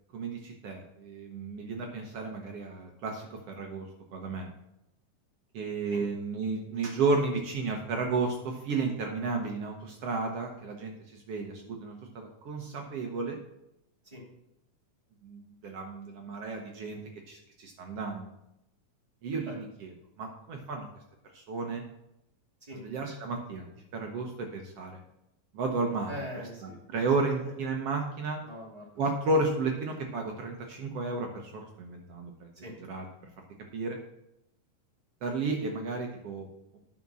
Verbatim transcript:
Come dici te, ehm, mi vien da pensare magari al classico Ferragosto qua da me, che nei nei giorni vicini al Ferragosto, file interminabili in autostrada, che la gente si sveglia seduta in autostrada consapevole, mhmm, della della marea di gente che ci s che ci sta andando. E io lì mi chiedo: ma come fanno queste persone a Sì. svegliarsi la mattina di Ferragosto e pensare: "Vado al mare per Eh, sì. stare tre ore in fila in macchina, No, guarda. quattro ore sul lettino che pago trentacinque euro a persona", sto inventando, per Sì. esagerare, per farti capire, star lì e magari tipo